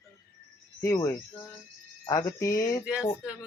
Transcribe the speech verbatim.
ती होय. अगं ती थो-